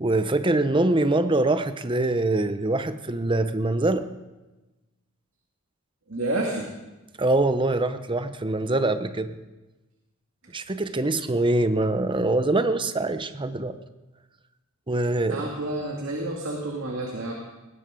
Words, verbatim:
وفاكر إن أمي مرة راحت ل... لواحد في ال- في المنزلة. يا اخي. اه والله راحت لواحد في المنزلة قبل كده. مش فاكر كان اسمه ايه، ما هو زمان لسه عايش لحد دلوقتي. و... يا عم بقى تلاقيه لو سألت امه عليها تلاقيها.